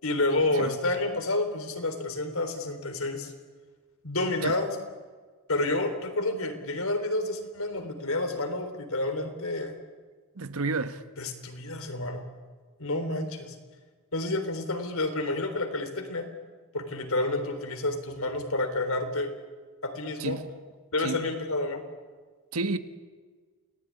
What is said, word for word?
Y luego este año pasado pues hizo las trescientas sesenta y seis dominadas. Pero yo recuerdo que llegué a ver videos de ese men donde tenía las manos literalmente destruidas. Destruidas, hermano. No manches. No sé si alcanzaste a ver esos videos, pero imagino que la calistecnia, porque literalmente utilizas tus manos para cargarte a ti mismo, sí. debe sí. ser bien pesado, ¿no? Sí.